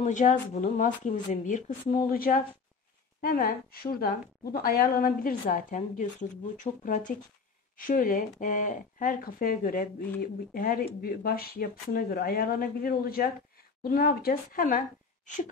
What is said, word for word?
kullanacağız bunu. Maskemizin bir kısmı olacak. Hemen şuradan bunu ayarlanabilir zaten. Biliyorsunuz bu çok pratik. Şöyle e, her kafaya göre, her baş yapısına göre ayarlanabilir olacak. Bunu ne yapacağız? Hemen şu